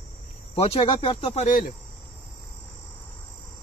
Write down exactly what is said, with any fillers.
Pode chegar perto do aparelho.